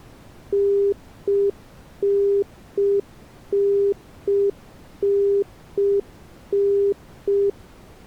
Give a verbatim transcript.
(no speech)